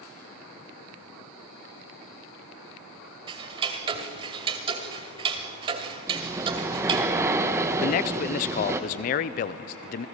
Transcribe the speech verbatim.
The next witness called was Mary Billings,